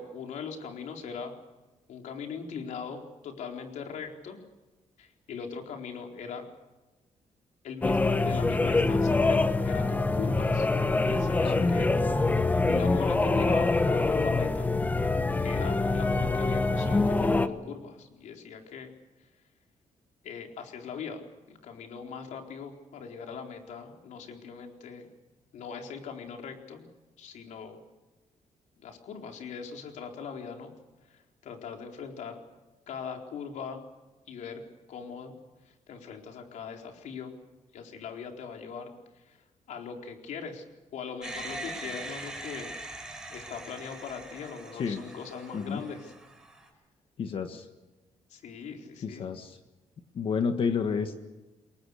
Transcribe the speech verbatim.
uno de los caminos era un camino inclinado totalmente recto y el otro camino era el mismo de la misma distancia, que era con curvas. Con curvas y decía que eh, así es la vida. El camino más rápido para llegar a la meta no simplemente no es el camino recto, sino las curvas, y de eso se trata la vida, ¿no? Tratar de enfrentar cada curva y ver cómo te enfrentas a cada desafío, y así la vida te va a llevar a lo que quieres, o a lo mejor lo que quieres no es lo que está planeado para ti, a lo mejor sí. Son cosas más uh-huh. grandes. Quizás. Sí, sí, sí. Quizás. Bueno, Taylor, es